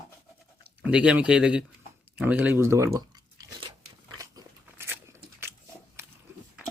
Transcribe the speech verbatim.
দেখি আমি খেয়ে দেখি, আমি খেলেই বুঝতে পারবো।